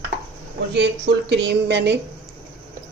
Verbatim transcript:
और ये एक फुल क्रीम मैंने